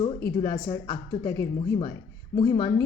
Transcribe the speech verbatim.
ঈদুল আজহার আত্মত্যাগের মহিমায় মহিমান্বিত